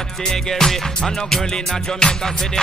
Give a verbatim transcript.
Gary, and no girl in a Jamaica say them